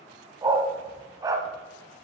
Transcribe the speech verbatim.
(no speech)